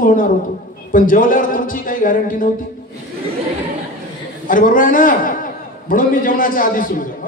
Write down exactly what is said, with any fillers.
होणार होतो, पण जेवल्यावर तुमची काही गॅरंटी नव्हती. अरे बरोबर आहे ना, म्हणून मी जेवणाच्या आधी सुरू